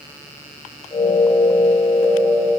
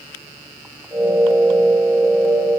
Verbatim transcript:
(no speech)